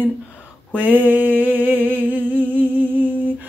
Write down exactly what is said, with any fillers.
way.